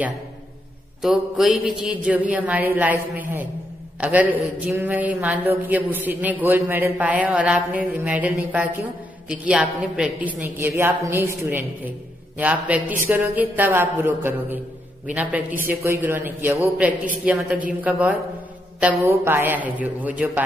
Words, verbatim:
तो कोई भी चीज जो भी हमारे लाइफ में है, अगर जिम में मान लो कि अब उसने गोल्ड मेडल पाया और आपने मेडल नहीं पाया, क्यों? क्योंकि आपने प्रैक्टिस नहीं की, अभी आप न्यू स्टूडेंट थे। जब आप प्रैक्टिस करोगे तब आप ग्रो करोगे, बिना प्रैक्टिस से कोई ग्रो नहीं किया। वो प्रैक्टिस किया मतलब जिम का बॉय, तब वो पाया है जो वो जो पाया